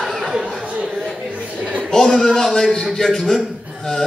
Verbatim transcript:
Other than that, ladies and gentlemen, uh,